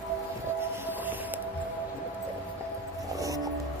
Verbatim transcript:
(no speech)